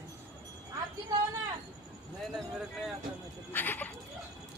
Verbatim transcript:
आप जी कहो ना। नहीं नहीं मेरे नहीं आता मैं